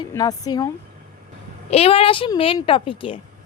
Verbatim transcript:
Nursing home. এবার আসি main টপিকে।